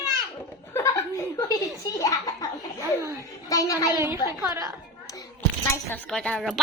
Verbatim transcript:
Tayo na kayo. Bye, subscribe.